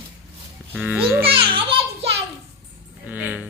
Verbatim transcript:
ఇంకా యాడ్ చేయాలి